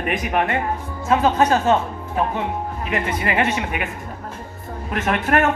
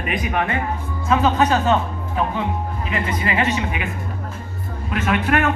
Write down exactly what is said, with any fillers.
네 시 반에 참석하셔서 경품 이벤트 진행해 주시면 되겠습니다. 우리 저희 트레이너